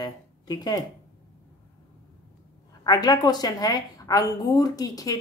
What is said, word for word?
है। ठीक है, अगला क्वेश्चन है अंगूर की खेती